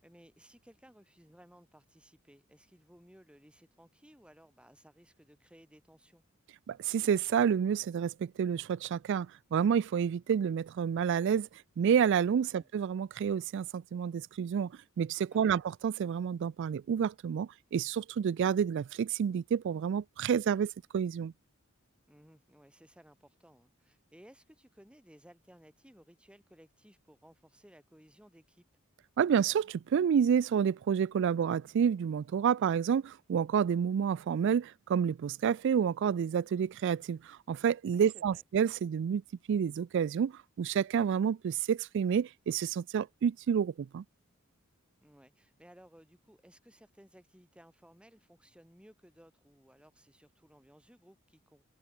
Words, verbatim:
Ouais, mais si quelqu'un refuse vraiment de participer, est-ce qu'il vaut mieux le laisser tranquille ou alors bah, ça risque de créer des tensions? Bah, si c'est ça, le mieux, c'est de respecter le choix de chacun. Vraiment, il faut éviter de le mettre mal à l'aise, mais à la longue, ça peut vraiment créer aussi un sentiment d'exclusion. Mais tu sais quoi? Ouais. L'important, c'est vraiment d'en parler ouvertement et surtout de garder de la flexibilité pour vraiment préserver cette cohésion. Mhm, ouais, c'est ça l'important, hein. Et est-ce que tu connais des alternatives aux rituels collectifs pour renforcer la cohésion d'équipe? Oui, bien sûr, tu peux miser sur des projets collaboratifs, du mentorat par exemple, ou encore des moments informels comme les pauses café ou encore des ateliers créatifs. En fait, Ouais, c'est vrai. l'essentiel, c'est de multiplier les occasions où chacun vraiment peut s'exprimer et se sentir utile au groupe, hein. Ouais. Mais alors, euh, du coup, est-ce que certaines activités informelles fonctionnent mieux que d'autres ou alors c'est surtout l'ambiance du groupe qui compte?